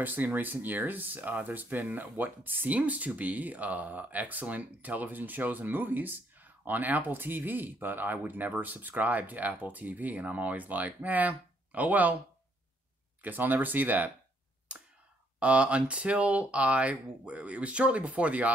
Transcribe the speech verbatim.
Especially in recent years, uh, there's been what seems to be uh, excellent television shows and movies on Apple T V, but I would never subscribe to Apple T V, and I'm always like, meh, oh well, guess I'll never see that. Uh, until I, it was shortly before the